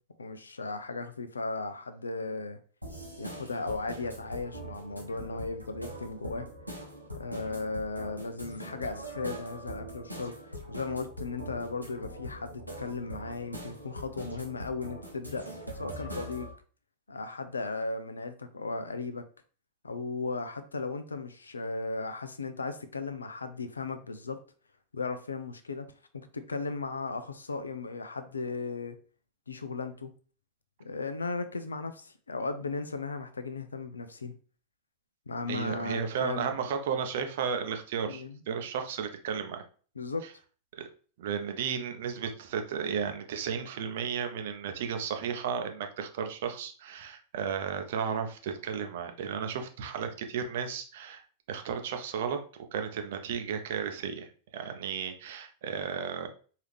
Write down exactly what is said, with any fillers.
ومش حاجة خفيفة حد ياخدها أو عادي يتعايش مع موضوع إن هو يفضل يكتم جواه. آه لازم حاجة أساسية زي الأكل والشرب، زي ما قلت إن أنت برضو يبقى في حد تتكلم معاه، يمكن تكون خطوة مهمة أوي إن أنت تبدأ، سواء كان صديق آه حد من عيلتك أو قريبك، أو حتى لو أنت مش آه حاسس إن أنت عايز تتكلم مع حد يفهمك بالظبط ويعرف فين المشكلة، ممكن تتكلم مع أخصائي، حد دي شغلانته ان انا اركز مع نفسي. اوقات بننسى ان احنا محتاجين نهتم بنفسنا مع هي هي ما فعلا فاهم. أهم خطوة أنا شايفها الاختيار، اختيار الشخص اللي تتكلم معاه، بالظبط لأن دي نسبة تت- يعني تسعين في المية من النتيجة الصحيحة إنك تختار شخص آه، تعرف تتكلم معاه. لأن أنا شفت حالات كتير ناس اختارت شخص غلط وكانت النتيجة كارثية. يعني آه،